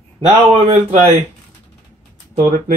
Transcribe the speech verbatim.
Now I will try to replace